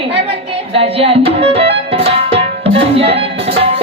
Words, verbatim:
दाजी आली दाजी आली